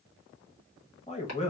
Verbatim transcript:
I will.